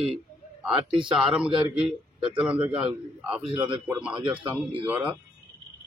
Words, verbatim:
RTC RM గారికి పెద్దలందరికీ ఆఫీసులందరికీ కూడా మనం చేస్తాము. ఈ ద్వారా